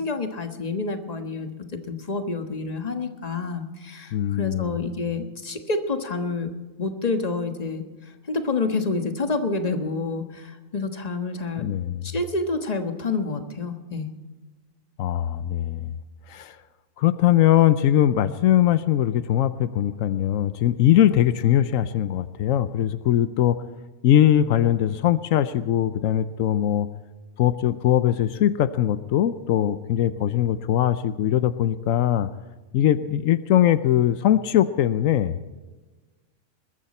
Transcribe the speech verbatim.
신경이 다 이제 예민할 거 아니에요, 어쨌든 부업이어도 일을 하니까. 그래서 음. 이게 쉽게 또 잠을 못 들죠. 이제 핸드폰으로 계속 이제 찾아보게 되고 그래서 잠을 잘 네. 쉬지도 잘 못하는 것 같아요. 네. 아 네. 그렇다면 지금 말씀하시는 걸 이렇게 종합해 보니깐요. 지금 일을 되게 중요시 하시는 것 같아요. 그래서 그리고 또 일 관련돼서 성취하시고 그다음에 또 뭐 부업적 부업에서의 수입 같은 것도 또 굉장히 버시는 거 좋아하시고 이러다 보니까 이게 이 일종의 그 성취욕 때문에